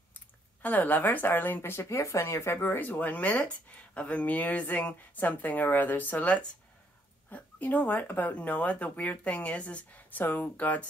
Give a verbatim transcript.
Hello lovers, Arlene Bishop here. Funnier February's one minute of amusing something or other. So let's, you know what about Noah? The weird thing is, is so God says,